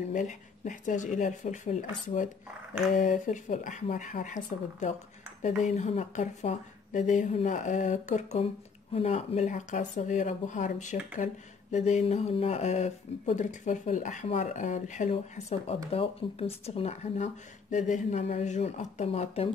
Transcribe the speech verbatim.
الملح، نحتاج إلى الفلفل الأسود، فلفل أحمر حار حسب الذوق، لدينا هنا قرفة، لدينا هنا كركم، هنا ملعقة صغيرة بهار مشكل، لدينا هنا بودرة الفلفل الأحمر الحلو حسب الذوق يمكن الاستغناء عنها، لدينا معجون الطماطم.